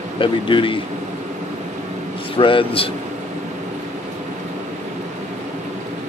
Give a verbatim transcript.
heavy duty threads.